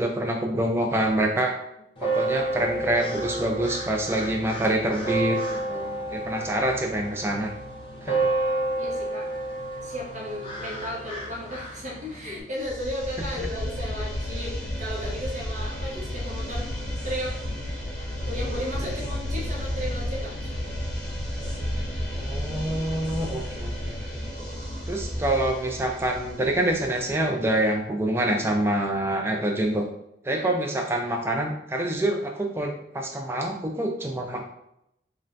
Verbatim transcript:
Udah pernah ke Bromo kan, mereka fotonya keren-keren, bagus-bagus pas lagi matahari terbit. Ya penasaran sih pengen kesana. Iya sih Kak, siapkan mental dan uang Kak. Ya rasanya udah kan ada saya wajib. Kalau kayak gitu saya mah apa itu saya modal trail. Yang boleh masa cuma jeep sama trail aja Kak. Oh oke. Okay. Terus kalau misalkan tadi kan destinasinya udah yang pegunungan ya sama air terjun tuh. Tapi kalau misalkan makanan, karena jujur aku pas ke Malang aku cuma mak